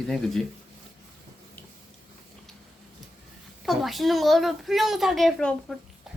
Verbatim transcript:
네, 그지? 더 어. 맛있는 거를 풀영상에서